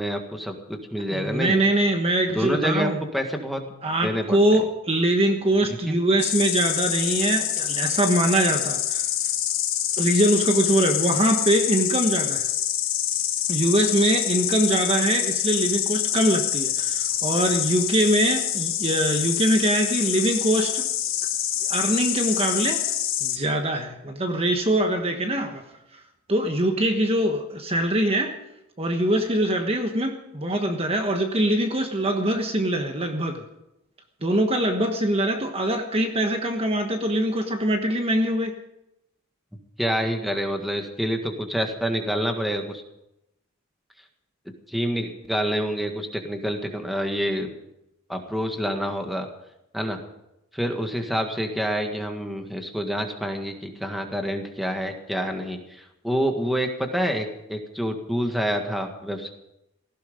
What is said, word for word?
में आपको सब कुछ मिल जाएगा, नहीं नहीं। नहीं नहीं, मैं एक चीज दोनों बता रहा जगह आपको हूँ, पैसे बहुत देने आपको पड़ते हैं। लिविंग कॉस्ट लेकिन यूएस में ज़्यादा नहीं है ऐसा माना जाता है, रीजन उसका कुछ और है, वहाँ पे इनकम ज़्यादा है। यूएस में इनकम ज़्यादा है इसलिए लिविंग कॉस्ट कम लगती है, और यूके में यूके में क्या है कि लिविंग कॉस्ट अर्निंग के मुकाबले ज़्यादा है, मतलब रेशो अगर देखें ना तो यूके की जो सैलरी है और यूएस की जो सैलरी है उसमें बहुत अंतर है, और जबकि लिविंग कॉस्ट लगभग सिमिलर है, लगभग दोनों का लगभग सिमिलर है। तो अगर कहीं पैसे कम कमाते हैं तो लिविंग कॉस्ट ऑटोमेटिकली महंगी हो गई। क्या ही करें, मतलब इसके लिए तो कुछ ऐसा निकालना पड़ेगा, कुछ थीम निकालने होंगे, कुछ टेक्निकल टेक्न, अ, ये अप्रोच लाना होगा, है ना। फिर उस हिसाब से क्या है कि हम इसको जांच पाएंगे कि कहाँ का रेंट क्या है क्या नहीं। वो वो एक पता है, एक, एक जो टूल्स आया था, वेब